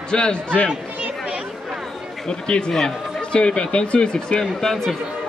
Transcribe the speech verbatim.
Джаз джем. Вот такие дела. Все, ребят, танцуйте, всем танцев.